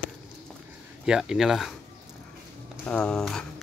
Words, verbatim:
Ya, inilah uh,